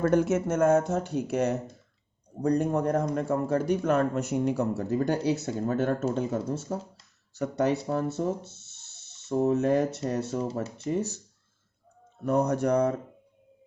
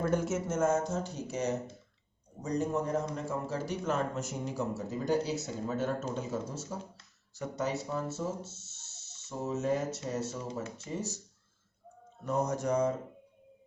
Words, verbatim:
Hospital के इतने लाया था, ठीक है, बिल्डिंग वगैरह हमने कम कर दी, प्लांट मशीनरी कम कर दी। बेटा एक सेकंड में जरा टोटल कर दूँ इसका, सत्ताईस पाँच सौ, सोलह छः सौ पच्चीस, नौ हज़ार